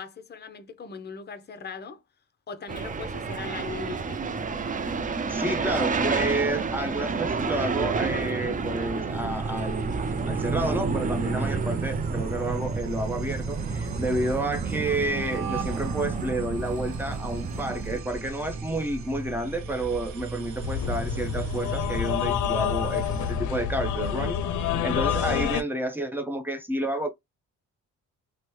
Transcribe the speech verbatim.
haces solamente como en un lugar cerrado o también lo puedes hacer al aire? Sí, claro, pues algunas veces lo hago eh, pues, a, a, al cerrado, ¿no? Pero también la mayor parte creo que lo hago, eh, lo hago abierto, debido a que yo siempre pues le doy la vuelta a un parque. El parque no es muy, muy grande, pero me permite pues dar ciertas vueltas que ahí donde yo hago eh, como este tipo de cardio running. Entonces ahí vendría siendo como que sí lo hago